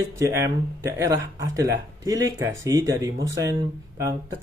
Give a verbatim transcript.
S D M daerah adalah delegasi dari Muslimbang